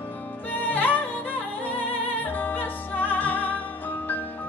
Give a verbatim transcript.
(no speech)